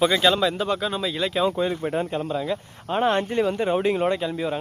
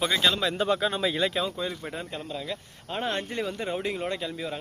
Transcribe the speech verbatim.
பக்கம் கிளம்ப இந்த பக்கம் நம்ம இலக்கியாவும் கோயிலுக்கு போயிட்டான்னு கிளம்புறாங்க. ஆனால் அஞ்சலி வந்து ரவுடிங்களோட கிளம்பி வராங்க.